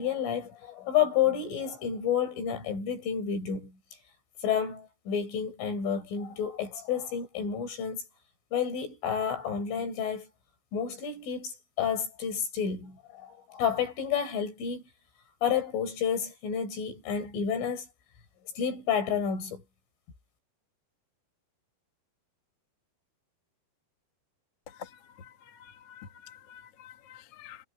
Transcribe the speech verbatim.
real life, our body is involved in uh, everything we do, from waking and working to expressing emotions, while the uh, online life mostly keeps us to still, affecting our healthy or our postures, energy, and even a sleep pattern also.